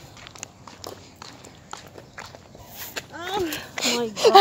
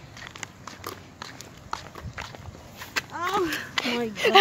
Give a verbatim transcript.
Oh my God.